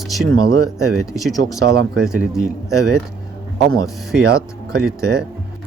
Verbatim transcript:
Çin malı, evet. İçi çok sağlam, kaliteli değil, evet. Ama fiyat, kalite